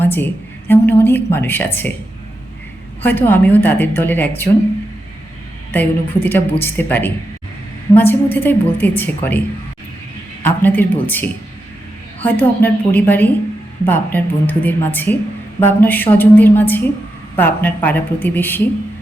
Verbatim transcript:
সমাজে এমন অনেক মানুষ আছে, হয়তো আমিও তাদের দলের একজন, তাই অনুভূতিটা বুঝতে পারি। মাঝে মধ্যে তাই বলতে ইচ্ছে করে, আপনাদের বলছি, হয়তো আপনার পরিবারে বা আপনার বন্ধুদের মাঝে বা আপনার স্বজনদের মাঝে বা আপনার পাড়া প্রতিবেশী